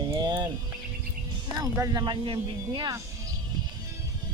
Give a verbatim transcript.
Ayan. Ang gal naman yung bid niya.